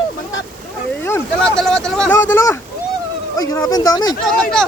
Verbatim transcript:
Mantap. Ayun. Dalawa, dalawa, dalawa. Dalawa, dalawa. Ay, grabe, ang dami. Ay, na.